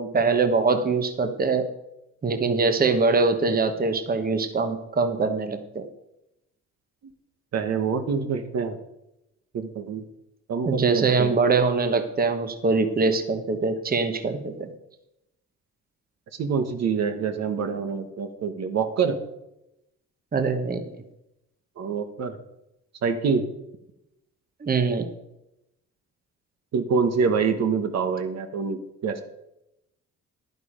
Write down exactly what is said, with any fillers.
पहले बहुत यूज़ करते हैं, लेकिन जैसे ही बड़े होते जाते हैं उसका यूज़ कम कम करने लगते हैं। पहले बहुत यूज़ करते हैं, फिर कम, जैसे हम बड़े होने लगते हैं हम उसको रिप्लेस कर देते हैं, चेंज कर देते हैं। ऐसी कौन सी चीज़ है जैसे हम बड़े होने लगते हैं उसको? वॉकर? अरे नहीं। वॉकर? साइकिल? नहीं। तो कौन सी है भाई, तुम ही बताओ भाई, मैं तो नहीं कैसे।